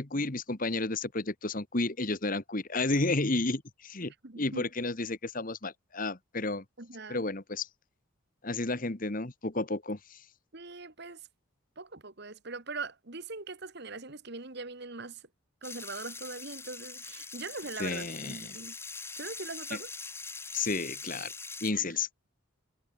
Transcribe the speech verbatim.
queer, mis compañeros de este proyecto son queer, ellos no eran queer, así que, y, y porque nos dice que estamos mal. Ah, pero, pero Ajá. bueno, pues así es la gente, ¿no? Poco a poco. Sí, pues poco a poco es, pero, pero dicen que estas generaciones que vienen ya vienen más conservadoras todavía, entonces yo no sé la verdad. Sí, ¿Tú sí lo has notado? sí, claro. Incels.